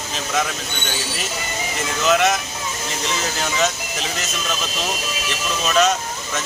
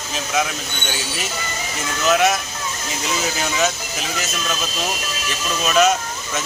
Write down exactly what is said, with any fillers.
మేము ప్రారంభించడం జరిగింది. దీని ద్వారా మేము తెలియజేయడం తెలుగుదేశం ప్రభుత్వం ఎప్పుడు కూడా